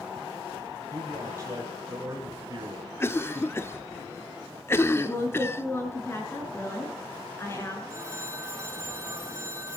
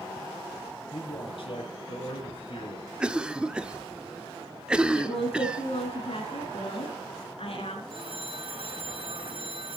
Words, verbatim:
He walks like the way of the field. Will it take you long to catch it, really? I asked.